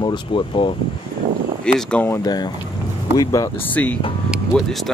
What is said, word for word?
Motorsport Park is going down. We about to see what this thing